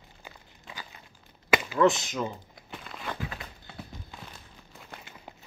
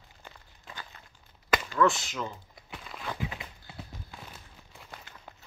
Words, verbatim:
rosso.